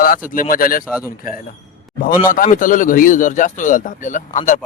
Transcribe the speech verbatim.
असंच लय मजा आली असं अजून खेळायला. भाऊंना आता आम्ही चालवलो घरी, जर जास्त वेळ झाला आपल्याला अंधार